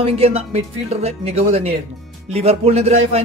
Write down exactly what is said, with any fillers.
Camavinga എന്ന മിഡ്ഫീൽഡറുടെ മികവ് തന്നെയായിരുന്നു. ലിവർപൂളിനെതിരായ